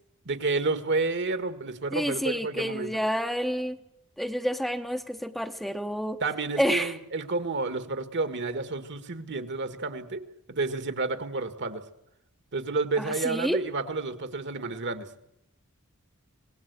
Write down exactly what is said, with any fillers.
De que él los fue, rom- les puede Sí, romper el cuello en sí, cualquier que momento. ya él, ellos ya saben, no, es que este parcero, También es que él, él como los perros que domina ya son sus sirvientes, básicamente. Entonces él siempre anda con guardaespaldas. Entonces tú los ves ¿ah, ahí hablando y sí? va con los dos pastores alemanes grandes.